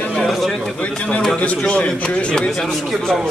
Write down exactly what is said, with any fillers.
Витягни руки, чого ви чуєш?